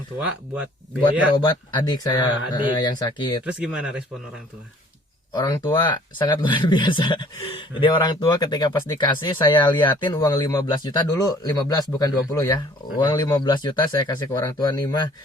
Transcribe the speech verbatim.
tua buat biaya buat berobat adik saya nah, adik. Uh, yang sakit. Terus gimana respon orang tua? Orang tua sangat luar biasa. Hmm. Jadi orang tua ketika pas dikasih, saya liatin uang lima belas juta dulu, lima belas bukan dua puluh ya. Uang lima belas juta saya kasih ke orang tua nih mah.